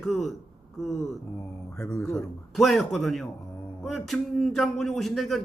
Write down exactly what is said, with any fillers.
그, 그, 어, 해병대 그 부하였거든요. 어. 그 김 장군이 오신다니까